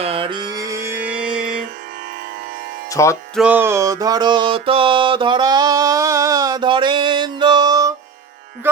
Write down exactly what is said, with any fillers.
ছত্র ধরত ধরা ধরেন্দ্র